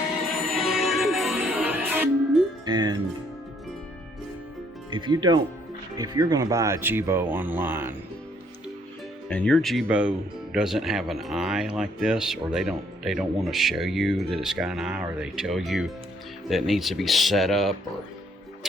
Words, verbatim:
And if you don't, if you're going to buy a Jibo online and your Jibo doesn't have an eye like this, or they don't they don't want to show you that it's got an eye, or they tell you that it needs to be set up, or